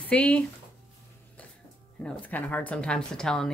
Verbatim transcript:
See? I know it's kind of hard sometimes to tell on